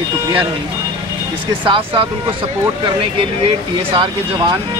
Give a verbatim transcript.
टुकड़ियाँ रहेंगी। इसके साथ साथ उनको सपोर्ट करने के लिए टी एस आर के जवान